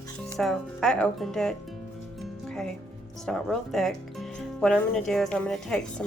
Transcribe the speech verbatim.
So I opened it. Okay, it's not real thick. What I'm going to do is I'm going to take some